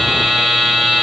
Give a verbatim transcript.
(no speech)